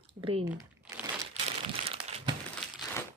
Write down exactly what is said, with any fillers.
green,